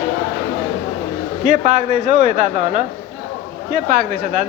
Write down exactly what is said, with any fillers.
के पाक्दैछ हौ यता त भन के पाक्दैछ दाजु